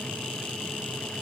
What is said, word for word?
(no speech)